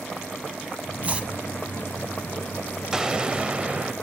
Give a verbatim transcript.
(no speech)